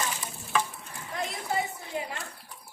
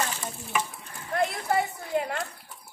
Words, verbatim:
Kayu saya sudah nak.